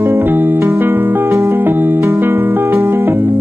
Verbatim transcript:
(no speech)